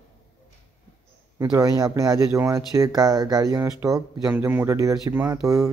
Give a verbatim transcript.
મિત્રો અહીં આપણે આજે જોવાના છે ગાડીઓનો સ્ટોક જમજમ મોટર ડીલરશીપમાં. તો